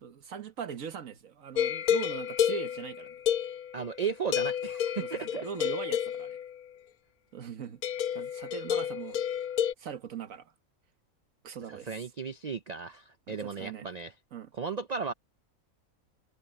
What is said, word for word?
さんじゅっパーセント でじゅうさんですよ。あの、ローのなんか強いやつじゃないからね。あの、エーフォー じゃなくて。ローの弱いやつだから、あれ。射程の長さもさることながら、クソだろです。さすがに厳しいか。え、でもね、やっぱね、うん、コマンドパラは、